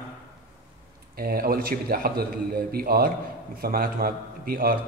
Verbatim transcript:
اول شيء بدي احضر البي ار، فمعناته مع بي ار